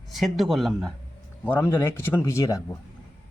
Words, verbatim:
সেদ্ধ করলাম না, গরম জলে কিছুক্ষণ ভিজিয়ে রাখবো।